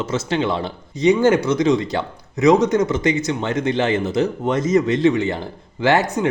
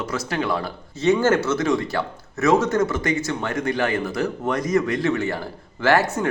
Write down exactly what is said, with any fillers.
പ്രശ്നങ്ങളാണ്. എങ്ങനെ പ്രതിരോധിക്കാം? രോഗത്തിന് പ്രത്യേകിച്ച് മരുന്നില്ല എന്നത് വലിയ വെല്ലുവിളിയാണ്. വാക്സിൻ